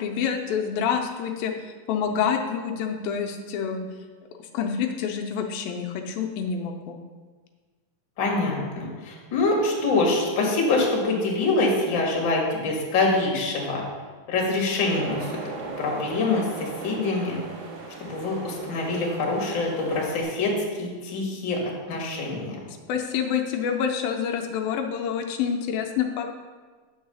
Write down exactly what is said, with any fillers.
Привет, здравствуйте, помогать людям. То есть э, в конфликте жить вообще не хочу и не могу. Понятно. Ну что ж, спасибо, что поделилась. Я желаю тебе скорейшего разрешения все-таки проблемы с соседями, чтобы вы установили хорошие, добрососедские, тихие отношения. Спасибо и тебе большое за разговор. Было очень интересно.